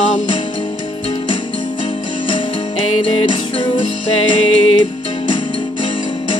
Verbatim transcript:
Um, ain't it truth, babe?